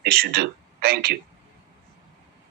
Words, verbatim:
they should do. Thank you.